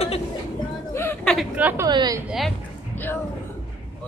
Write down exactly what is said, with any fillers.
Con mình